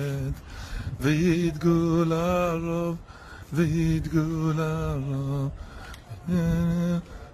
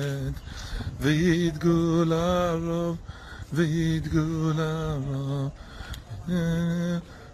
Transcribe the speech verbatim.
ויתגול הרוב, ויתגול הרוב